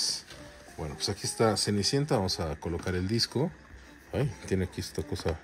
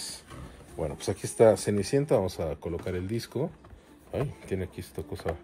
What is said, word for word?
Bueno, pues aquí está Cenicienta. Vamos a colocar el disco. Ay, tiene aquí esta cosa